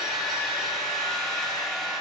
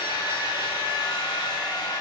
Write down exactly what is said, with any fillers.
(no speech)